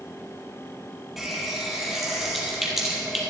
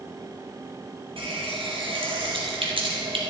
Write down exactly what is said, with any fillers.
(no speech)